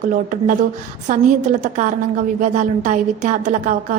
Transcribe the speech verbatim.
లోటు ఉండదు. సన్నిహితులత కారణంగా విభేదాలు ఉంటాయి. విద్యార్థులకు అవకాశం